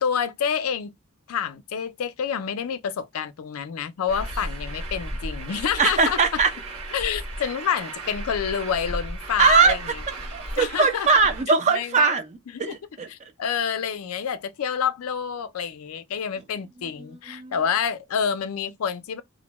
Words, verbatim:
ตัวเจ้เองถามเจ้เจ้ก็ยังไม่ได้มีประสบการณ์ตรงนั้นนะเพราะว่าฝันยังไม่เป็นจริง ฉันฝันจะเป็นคนรวยล้นฟ้าอะไรอย่างเงี้ยทุกคนฝันทุกคนฝันเอออะไรอย่างเงี้ยอยากจะเที่ยวรอบโลกอะไรอย่างเงี้ยก็ยังไม่เป็นจริงแต่ว่าเออมันมีคนที่